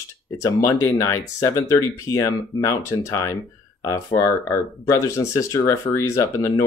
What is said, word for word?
It's a Monday night, seven thirty p m Mountain Time, uh, for our, our brothers and sister referees up in the north.